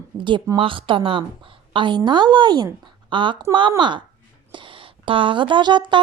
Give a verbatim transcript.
деп мақтанам. Айналайын, ақ мама. Тағы да жаттап